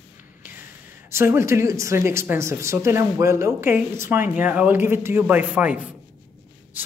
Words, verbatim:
So he will tell you it's really expensive. So tell him, well, okay, it's fine. Yeah, I will give it to you by five.